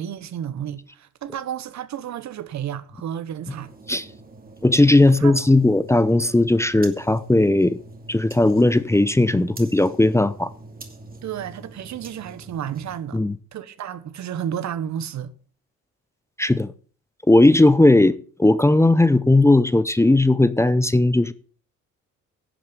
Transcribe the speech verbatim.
应性能力。但大公司它注重的就是培养和人才。我其实之前分析过，大公司就是它会，就是它无论是培训什么都会比较规范化。对，它的培训机制还是挺完善的，嗯，特别是大，就是很多大公司。是的，我一直会，我刚刚开始工作的时候，其实一直会担心，就是